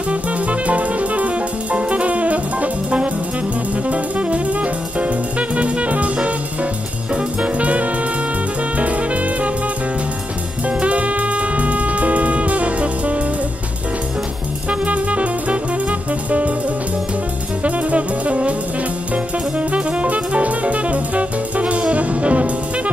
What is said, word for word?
(no speech)